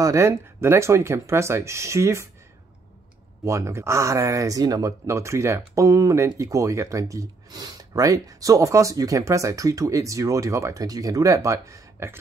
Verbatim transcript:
Uh, then the next one you can press like shift one. Okay. Ah, there, there, see number number three there. Boom, and then equal, you get twenty. Right? So of course you can press like three two eight zero divided by twenty. You can do that, but